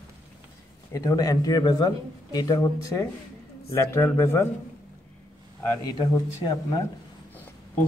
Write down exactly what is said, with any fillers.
এটা হলো অ্যান্টেরিয়র বেজাল, এটা হচ্ছে ল্যাটারাল বেজাল, আর এটা হচ্ছে আপনার